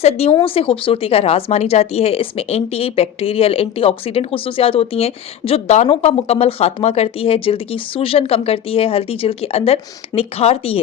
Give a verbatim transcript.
सदियों से खूबसूरती का राज मानी जाती है। इसमें एंटी बैक्टीरियल, एंटीऑक्सीडेंट खुसूसियात होती हैं जो दानों का मुकम्मल खात्मा करती है, जल्द की सूजन कम करती है, हल्दी जल्द के अंदर निखारती है।